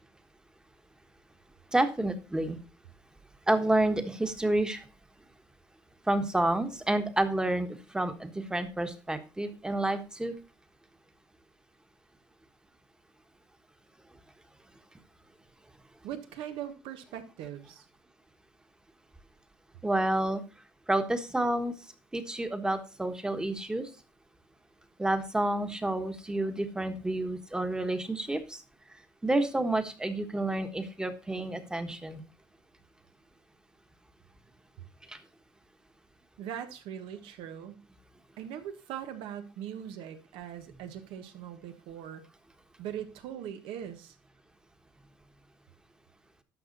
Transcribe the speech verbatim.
Definitely. I've learned history sh- from songs and I've learned from a different perspective in life too. What kind of perspectives? While protest songs teach you about social issues, love song shows you different views on relationships. There's so much uh, you can learn if you're paying attention. That's really true. I never thought about music as educational before, but it totally is.